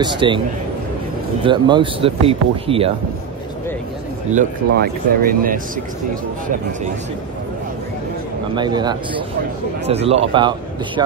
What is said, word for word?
Interesting that most of the people here look like they're in their sixties or seventies, and maybe that says a lot about the show.